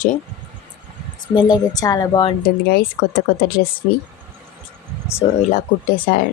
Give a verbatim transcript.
ఫస్టే. స్మెల్ అయితే చాలా బాగుంటుంది గైస్ కొత్త కొత్త డ్రెస్వి. సో ఇలా కుట్టేసాడు.